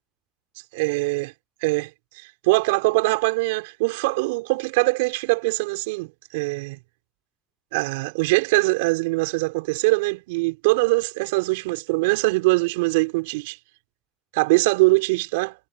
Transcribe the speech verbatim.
É, é. Pô, aquela Copa dava pra ganhar. O, fa- o complicado é que a gente fica pensando assim, é, a- o jeito que as, as eliminações aconteceram, né? E todas as- essas últimas, pelo menos essas duas últimas aí com o Tite. Cabeça dura o Tite, tá?